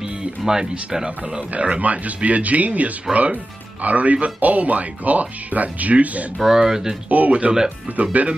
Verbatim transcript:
be might be sped up a little bit. Or it might just be a genius, bro. I don't even. Oh my gosh, that juice. Yeah, bro. The, oh, with the, the with the bitterness.